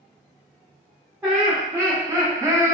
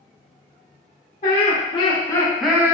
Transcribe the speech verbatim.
(no speech)